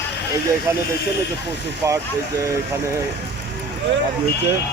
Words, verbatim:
এই যে এখানে দেখছেন এই যে প্রচুর পাট এই যে এখানে হয়েছে